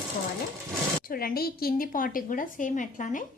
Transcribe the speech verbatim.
చేసుకోవాలి. చూడండి ఈ కింది పార్ట్కి కూడా సేమ్ ఎట్లానే